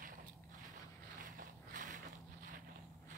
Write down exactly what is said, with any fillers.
(no speech)